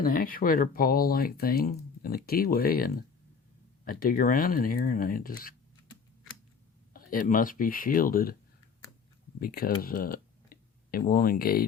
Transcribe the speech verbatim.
an actuator pawl like thing and a keyway, and I dig around in here and I just, it must be shielded because uh, it won't engage.